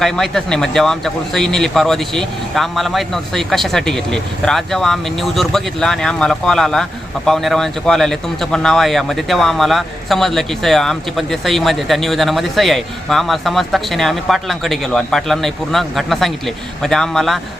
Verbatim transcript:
काही माहीतच नाही. मग जेव्हा आमच्याकडून सही नेली परवा दिवशी तर आम्हाला माहीत नव्हतं सही कशासाठी घेतली. तर आज जेव्हा आम्ही न्यूजवर बघितलं आणि आम्हाला कॉल आला, पाहुणेरावांचे कॉल आले, तुमचं पण नाव आहे यामध्ये, तेव्हा आम्हाला समजलं की सही आमची पण ते सहीमध्ये त्या निवेदनामध्ये सही आहे. मग आम्हाला समजता क्षणी आम्ही पाटलांकडे गेलो आणि पाटलांनाही पूर्ण घटना सांगितली. मग ते आम्हाला